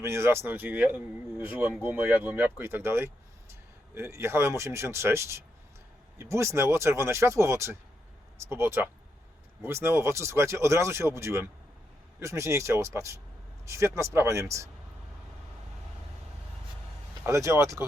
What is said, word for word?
żeby nie zasnąć, ja, żyłem gumę, jadłem jabłko i tak dalej. Jechałem osiemdziesiąt sześć i błysnęło czerwone światło w oczy z pobocza. Błysnęło w oczy, słuchajcie, od razu się obudziłem. Już mi się nie chciało spać. Świetna sprawa, Niemcy. Ale działa tylko